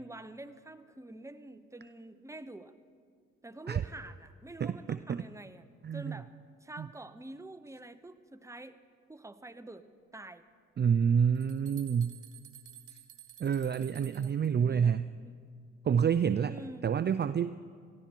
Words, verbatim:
วันเล่นข้ามคืนเล่นจนแม่ดุอะแต่ก็ไม่ผ่านอะไม่รู้ว่ามันต้องทำยังไงอะจนแบบชาวเกาะมีลูกมีอะไรปุ๊บสุดท้ายภูเขาไฟระเบิดตายอืมเอออันนี้อันนี้อันนี้ไม่รู้เลยฮะผมเคยเห็นแหละแต่ว่าด้วยความที่